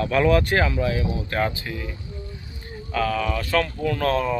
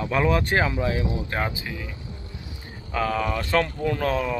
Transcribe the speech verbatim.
ভালো আছি। আমরা এই মুহূর্তে আছি সম্পূর্ণ